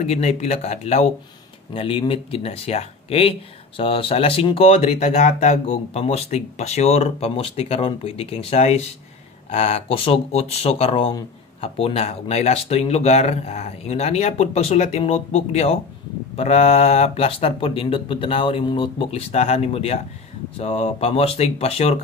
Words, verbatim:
gid na pila ka adlaw nga limit gid na siya. Okay? So sa alas singko diri taghatag og pamustig pasyur, pamustig karon pwede king size, uh, kusog otso karong hapon na. Og nay lasto ing lugar, uh, ingon ani apod pagsulat imong notebook diha oh, para plaster pod indot pod tanawon imong notebook, listahan nimo diha. So pamustig pasyur